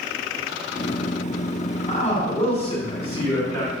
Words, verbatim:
Ah, Wilson, I see you have done